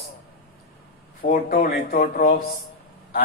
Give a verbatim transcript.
Photolithotropes